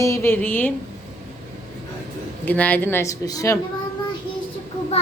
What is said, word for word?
Neyi vereyim? Günaydın aşkışım.